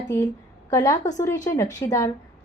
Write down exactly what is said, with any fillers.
कलाकुसरीचे नक्षीदार